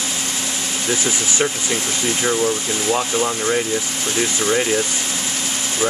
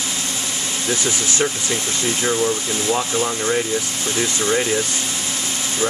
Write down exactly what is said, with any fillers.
This is a surfacing procedure where we can walk along the radius, produce a radius